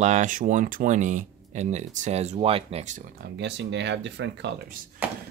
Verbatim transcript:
slash one twenty and it says white next to it. I'm guessing they have different colors.